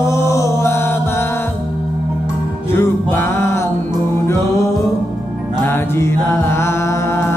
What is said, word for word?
aman Jupamu do najinalah